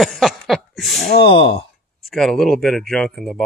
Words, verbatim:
Oh. It's got a little bit of junk in the bottom.